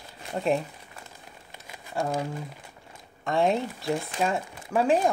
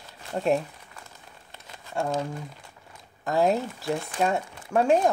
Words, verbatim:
Okay. Um, I just got my mail.